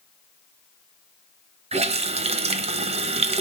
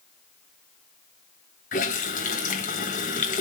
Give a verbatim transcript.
(no speech)